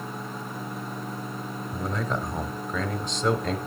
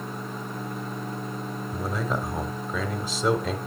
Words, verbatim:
When I got home, Granny was so angry